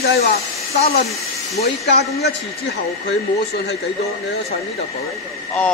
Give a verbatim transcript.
就係話沙輪每加工一次之後，佢磨損係幾多？你都喺呢度補。哦。